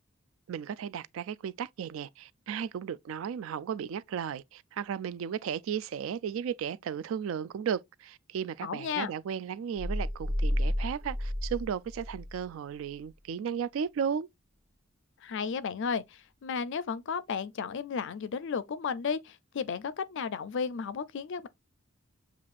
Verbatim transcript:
Mình có thể đặt ra cái quy tắc vậy nè, ai cũng được nói mà không có bị ngắt lời, hoặc là mình dùng cái thẻ chia sẻ để giúp cho trẻ tự thương lượng cũng được. Khi mà các Ổn bạn á, nha. đã quen lắng nghe với lại cùng tìm giải pháp á, xung đột nó sẽ thành cơ hội luyện kỹ năng giao tiếp luôn. Hay á bạn ơi, mà nếu vẫn có bạn chọn im lặng dù đến lượt của mình đi, thì bạn có cách nào động viên mà không có khiến các